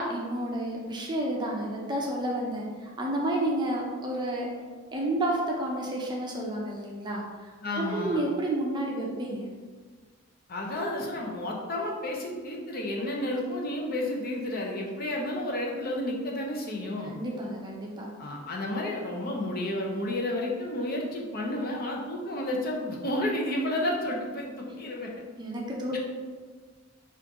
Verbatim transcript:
என்னோட விஷயம் இதுதாங்க. இதத்தான் சொல்ல வந்தேன். அந்த மாரி நீங்க ஒரு எண்ட் ஆஃப் த கான்வர்சேஷன்னு சொல்லுவாங்க இல்லைங்களா? அத ஆமா. நீங்க எப்படி முன்னாடி வைப்பீங்க? அதாவது சொன்னேன் மொத்தமா பேசி தீர்த்துரு. என்னென்ன இருக்கோ நீயும் பேசி தீர்த்துரு. அது எப்படியா இருந்தாலும் ஒரு இடத்துல வந்து நிக்க தானே செய்யும். கண்டிப்பாங்க, கண்டிப்பா. ஆ அந்த மாரி ரொம்ப முடிய முடியிற வரைக்கும் முயற்சி பண்ணுவேன். ஆனா தூக்கம் வந்துருச்சா போடி இவ்வளோதான் சொல்லிட்டு போய் தூங்கிருவேன். எனக்கு தூ